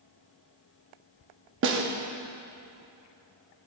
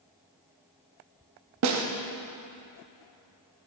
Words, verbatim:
(no speech)